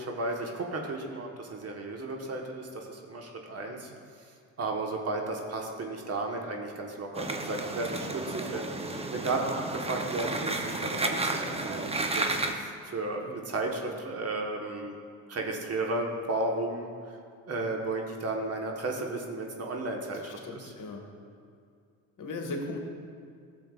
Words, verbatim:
Verweise. Ich gucke natürlich immer, ob das eine seriöse Webseite ist, das ist immer Schritt eins. Aber sobald das passt, bin ich damit eigentlich ganz locker. Die Webseite fertig stützig, wenn Daten abgefragt werden, für eine Zeitschrift ähm, registriere, warum äh, wollte ich dann meine Adresse wissen, wenn es eine Online-Zeitschrift ist? Ja, ja wäre sehr cool.